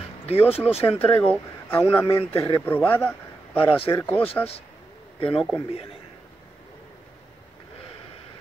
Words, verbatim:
Dios los entregó a una mente reprobada para hacer cosas que no convienen.